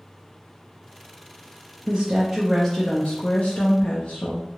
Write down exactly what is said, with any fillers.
His statue rested on a square stone pedestal